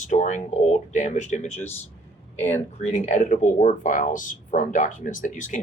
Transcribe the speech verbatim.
storing old damaged images, and creating editable Word files from documents that you scan.